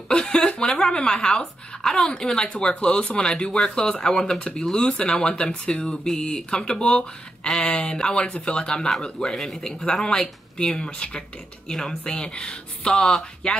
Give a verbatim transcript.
Whenever I'm in my house, I don't even like to wear clothes. So when I do wear clothes, I want them to be loose and I want them to be comfortable. And I want it to feel like I'm not really wearing anything because I don't like being restricted. You know what I'm saying? So yeah